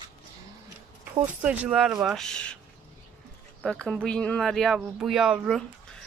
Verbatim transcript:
Postacılar var. Bakın bunlar yavru, bu yavru.